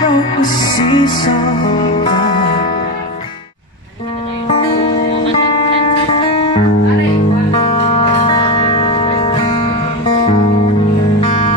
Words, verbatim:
(no speech)